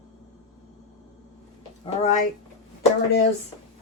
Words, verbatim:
All right, there it is.